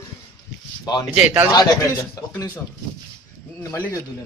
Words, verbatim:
ఒక్క నిమిషం మళ్ళీ చేద్దు.